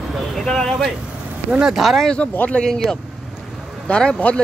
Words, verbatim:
भाई। ना ना धाराएं इसमें बहुत लगेंगी, अब धाराएं बहुत